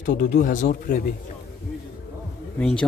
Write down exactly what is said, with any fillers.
هفتاد و دو هزار پره بی.